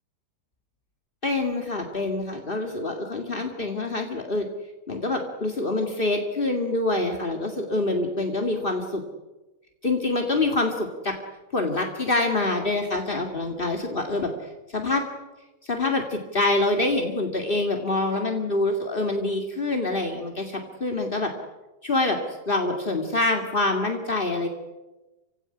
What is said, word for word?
เป็นค่ะ เป็นค่ะ ก็รู้สึกว่า เออ ค่อนข้างเป็น ค่อนข้างที่แบบ เออ มันก็แบบรู้สึกว่ามันเฟรชขึ้นด้วยอะค่ะ แล้วก็รู้สึก เออ มันมี มันก็มีความสุข จริง ๆ มันก็มีความสุขจากผลลัพธ์ที่ได้มาด้วยนะคะ การออกกำลังกาย รู้สึกว่า เออ แบบสภาพ สภาพแบบจิตใจเราได้เห็นหุ่นตัวเองแบบมองแล้วมันดูรู้สึกว่า เออ มันดีขึ้น อะไรอย่างเงี้ย มันกระชับขึ้น มันก็แบบช่วยแบบ ส เราแบบเสริมสร้างความมั่นใจอะไร